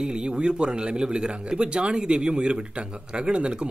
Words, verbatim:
உயிர் போற நிலைமையில விழுகிறாங்க. இப்ப ஜானகி தேவியும் உயிரை விட்டுட்டாங்க. ரகுநந்தனுக்கு